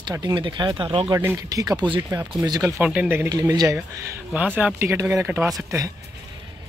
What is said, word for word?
Starting में दिखाया था, रॉक गार्डन के ठीक अपोजिट में आपको म्यूजिकल फाउंटेन देखने के लिए मिल जाएगा। वहाँ से आप टिकट वगैरह कटवा सकते हैं।